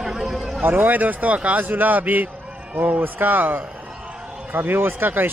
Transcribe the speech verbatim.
और वो है दोस्तों आकाश झूला। अभी वो उसका कभी उसका